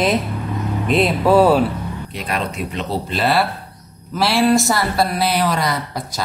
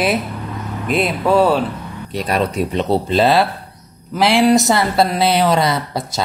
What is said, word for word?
Nggih pun nggih karo diublek-ublek men santene ora pecah.